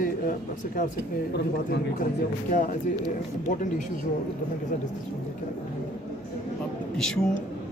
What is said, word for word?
सरकार से अपनी बातें करेंगे, क्या ऐसे इम्पोर्टेंट इशूज़ जो गवर्नमेंट के साथ डिस्कस होंगे, क्या इशू